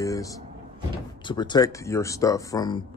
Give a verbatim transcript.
is to protect your stuff from